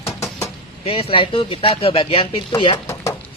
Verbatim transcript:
Oke, setelah itu kita ke bagian pintu ya.